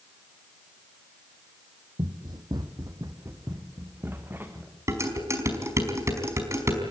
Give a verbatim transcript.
(no speech)